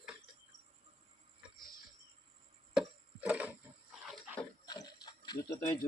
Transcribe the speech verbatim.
YouTube